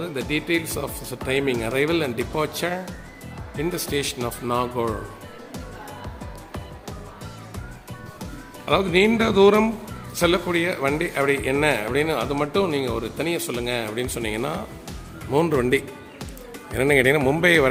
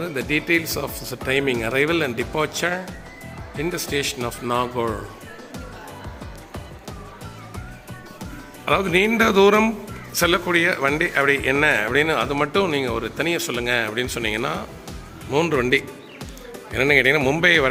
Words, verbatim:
The details of the timing, arrival and departure in the station of Nagaur. அதாவது நீண்ட தூரம் செல்லக்கூடிய வண்டி அப்படி என்ன அப்படின்னு அது மட்டும் நீங்கள் ஒரு தனியாக சொல்லுங்கள் அப்படின்னு சொன்னீங்கன்னா மூன்று வண்டி என்னென்னு கேட்டிங்கன்னா மும்பை